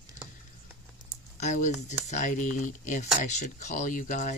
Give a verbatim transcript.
I was deciding if I should call you guys